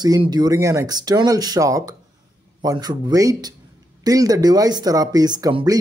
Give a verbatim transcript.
seen during an external shock, one should wait till the device therapy is complete.